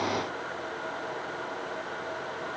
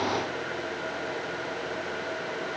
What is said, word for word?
(no speech)